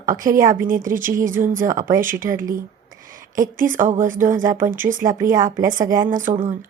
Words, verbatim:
अखेर या अभिनेत्रीची ही झुंज अपयशी ठरली. एकतीस ऑगस्ट दोन हजार पंचवीसला प्रिया आपल्या सगळ्यांना सोडून